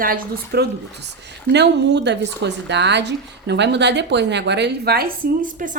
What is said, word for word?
dos produtos. Não muda a viscosidade, não vai mudar depois, né? Agora ele vai sim espessar